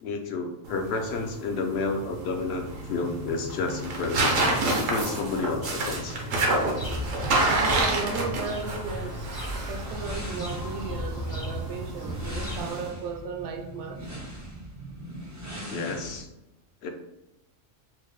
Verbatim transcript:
Me too. Her presence in the male dominant field is just incredible. It takes so many obstacles. Yeah, one of them is customers lovely and uh, patient. She discovered a personal life mark. Yes, it